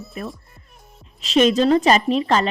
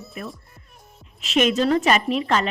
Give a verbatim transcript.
ক্ষেত্রেও। সেই জন্য চাটনির কালার